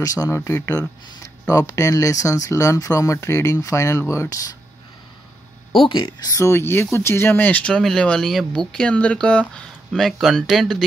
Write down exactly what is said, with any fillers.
on Twitter. Top ten lessons learned from a trading. Final words. Okay okay, so so ये कुछ चीज़ें हमें extra मिलने वाली हैं बुक के अंदर का मैं कंटेंट